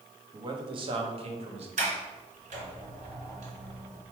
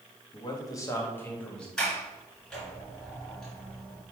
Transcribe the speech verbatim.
What did the sound came from his